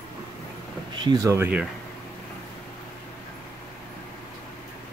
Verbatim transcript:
She's over here.